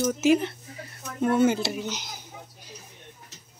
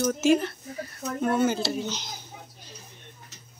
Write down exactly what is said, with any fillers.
होती है ना वो मिल रही है।